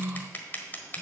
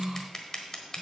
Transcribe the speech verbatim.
(no speech)